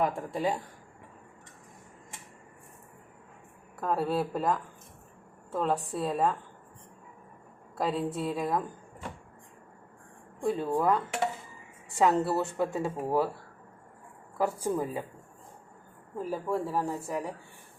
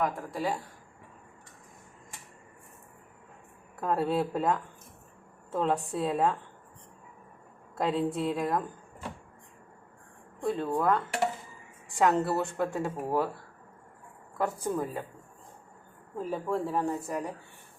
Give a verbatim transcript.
പാത്രത്തിൽ കറിവേപ്പില, തുളസിയില, കരിഞ്ജീരകം, ഉലുവ, ശംഖുപുഷ്പത്തിൻ്റെ പൂവ്, കുറച്ച് മുല്ലപ്പൂ. മുല്ലപ്പൂ എന്തിനാണെന്ന് വെച്ചാൽ